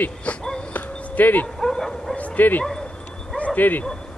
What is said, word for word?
Steady, steady, steady.